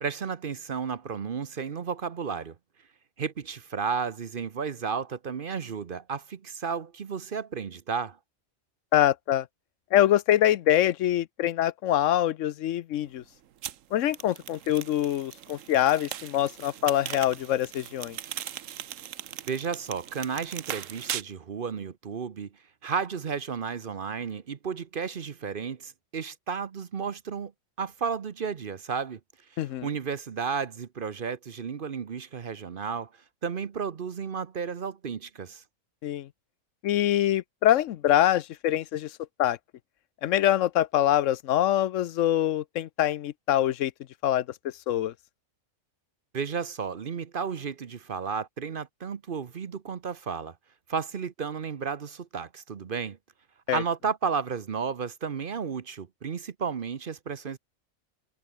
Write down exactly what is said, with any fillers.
prestando atenção na pronúncia e no vocabulário. Repetir frases em voz alta também ajuda a fixar o que você aprende, tá? Ah, tá. É, eu gostei da ideia de treinar com áudios e vídeos. Onde eu encontro conteúdos confiáveis que mostram a fala real de várias regiões? Veja só, canais de entrevista de rua no YouTube, rádios regionais online e podcasts diferentes, estados mostram a fala do dia a dia, sabe? Uhum. Universidades e projetos de língua linguística regional também produzem matérias autênticas. Sim. E para lembrar as diferenças de sotaque, é melhor anotar palavras novas ou tentar imitar o jeito de falar das pessoas? Veja só, limitar o jeito de falar treina tanto o ouvido quanto a fala, facilitando lembrar dos sotaques, tudo bem? Certo. Anotar palavras novas também é útil, principalmente expressões.